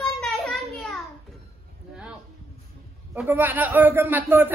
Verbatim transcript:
Con đầy hơn kìa. Ôi các bạn ơi, ôi cái mặt tôi